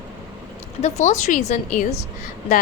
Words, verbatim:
The first reason is that